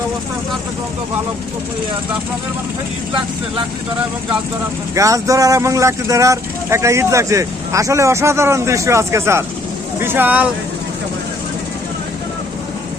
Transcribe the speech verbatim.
গাছ ধরার এবং লাকড়ি ধরার একটা ঈদ লাগছে। আসলে অসাধারণ দৃশ্য আজকে স্যার, বিশাল